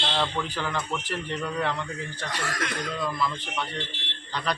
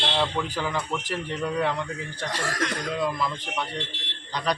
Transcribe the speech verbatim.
পরিচালনা করছেন, যেভাবে আমাদেরকে চাকরি দিচ্ছে, সেভাবে মানুষের পাশে থাকার